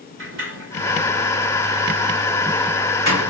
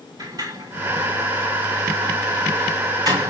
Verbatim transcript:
(no speech)